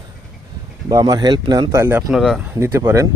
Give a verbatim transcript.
বা আমার হেল্প নেন তাহলে আপনারা নিতে পারেন।